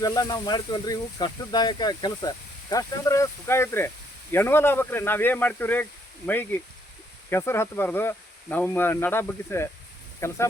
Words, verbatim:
ಇವೆಲ್ಲ ನಾವು ಮಾಡ್ತೀವಲ್ರಿ, ಇವು ಕಷ್ಟದಾಯಕ ಕೆಲಸ. ಕಷ್ಟ ಅಂದ್ರೆ ಸುಖ ಐತ್ರಿ, ಎಣ್ವಲ್ ಆಗ್ಬೇಕ್ರಿ. ನಾವೇನು ಮಾಡ್ತೀವಿ ರೀ, ಮೈಗೆ ಕೆಸರು ಹತ್ತಬಾರ್ದು, ನಾವು ನಡ ಬಗ್ಗಿಸಿ ಕೆಲಸ